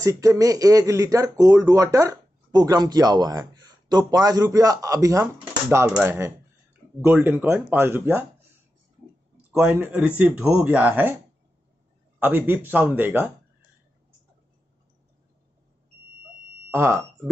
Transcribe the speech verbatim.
सिक्के में एक लीटर कोल्ड वाटर प्रोग्राम किया हुआ है। तो पाँच रुपया अभी हम डाल रहे हैं, गोल्डन कॉइन पाँच रुपया कॉइन रिसीव्ड हो गया है। अभी बीप साउंड देगा। हाँ